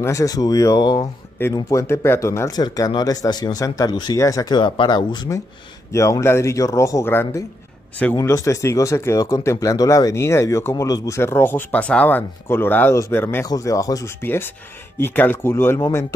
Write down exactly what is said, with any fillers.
Se subió en un puente peatonal cercano a la estación Santa Lucía, esa que va para Usme, llevaba un ladrillo rojo grande. Según los testigos, se quedó contemplando la avenida y vio cómo los buses rojos pasaban, colorados, bermejos, debajo de sus pies, y calculó el momento